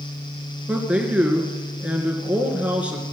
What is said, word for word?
But they do, and an old house